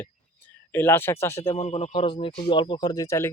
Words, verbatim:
এই লাল শাক চাষে তেমন কোনো খরচ নেই, খুবই অল্প খরচে চাইলে